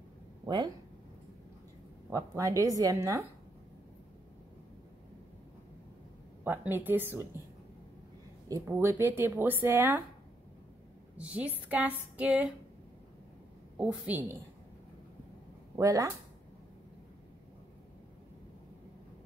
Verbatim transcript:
Well, wap pran deuxième nan. Wap mette sous li. Et pour répéter procès jusqu'à ce que ou fini. Voilà.